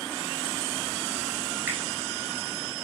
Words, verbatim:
(no speech)